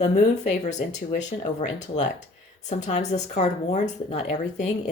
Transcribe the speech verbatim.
The moon favors intuition over intellect. Sometimes this card warns that not everything